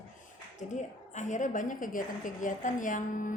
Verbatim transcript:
Jadi akhirnya banyak kegiatan-kegiatan yang